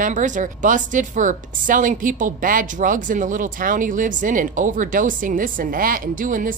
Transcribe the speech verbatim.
members are busted for selling people bad drugs in the little town he lives in and overdosing this and that and doing this